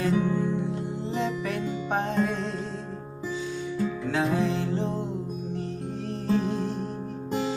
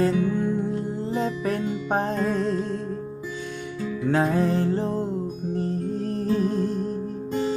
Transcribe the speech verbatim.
เป็นและเป็นไปในโลก